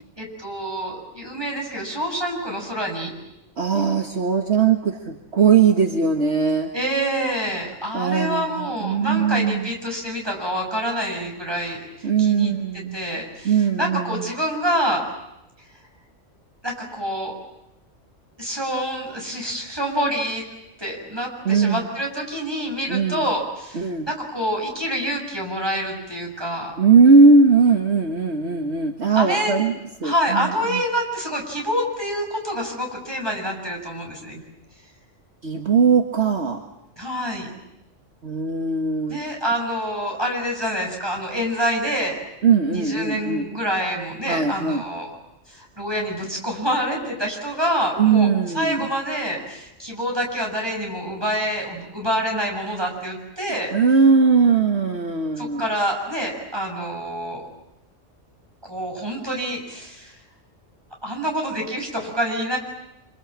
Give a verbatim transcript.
えっと、有名ですけど、ショーシャンクの空に。ああ、ショーシャンクすっごいいいですよね。ええ、あれはああ、うもう何回リん。ピートしてみたかわからないぐらいうん、気に入ってて、うん、なんかこう自うん。分が、なんかこう、ショーン、ししょんぼりってなってしまってうん、る時に見ると、うん、うん。なんかこう生きる勇気をもらえるっていうか、うん、うん、うん、うん、うん。うん。ああ、あれ、わかります。はい、あの映画ってすごい希望っていうことがすごくテーマになってると思うんですね。希望か。はい。うーん。で、あの、あれでじゃないですか、あの、冤罪でうん、うん、20うん、年ぐらいもうん。ね、はい、あの、はい。牢屋にぶち込まれてた人が、うもう最後ん。まで希望だけは誰にも奪え奪われないものだって言って、うそっかーん。らね、あの、こうほんとに、あんなことできる人他にいな